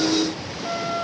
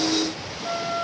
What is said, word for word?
(no speech)